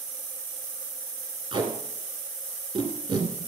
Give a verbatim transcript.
(no speech)